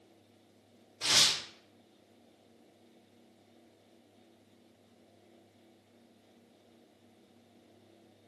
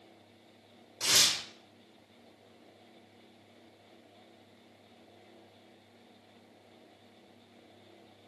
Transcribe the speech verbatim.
(no speech)